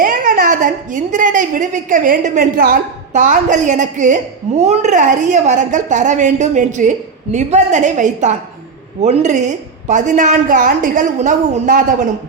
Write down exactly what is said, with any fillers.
தேவநாதன் இந்திரனை விடுவிக்க வேண்டுமென்றால் தாங்கள் எனக்கு மூன்று அரிய வரங்கள் தர வேண்டும் என்று நிபந்தனை வைத்தான். ஒன்று, பதினான்கு ஆண்டுகள் உணவு உண்ணாதவனும்,